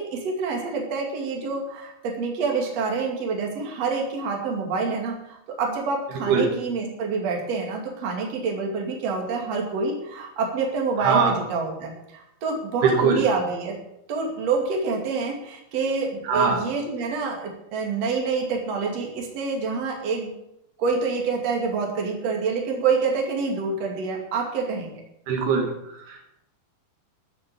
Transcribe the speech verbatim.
इसी तरह ऐसा लगता है कि ये जो तकनीकी आविष्कार है इनकी वजह से हर एक के हाथ में मोबाइल है ना, तो अब जब आप खाने बिल्कुल। की मेज़ पर भी बैठते हैं ना, तो खाने की टेबल पर भी क्या होता है हर कोई अपने-अपने मोबाइल में हाँ, जुटा होता है। तो बहुत बिल्कुल। दूरी आ गई है। तो लोग ये कहते हैं कि अ, हाँ, ये जो है ना अ, नई-नई टेक्नोलॉजी इसने जहाँ एक कोई तो ये कहता है कि बहुत करीब कर दिया, लेकिन कोई कहता है कि नहीं दूर कर दिया। आप क्या कहेंगे? बिल्कुल।